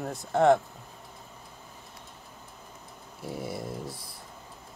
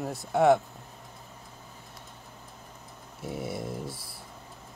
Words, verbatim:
this up is